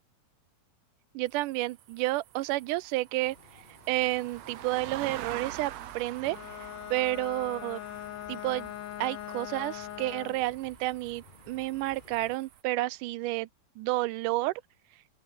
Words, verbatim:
Yo también, yo, o sea, yo sé que en tipo de los errores se aprende, pero tipo hay cosas que realmente a mí me marcaron, pero así de dolor